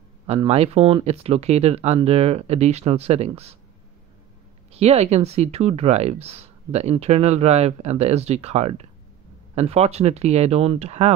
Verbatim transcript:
On my phone, it's located under additional settings. Here I can see two drives, the internal drive and the S D card. Unfortunately, I don't have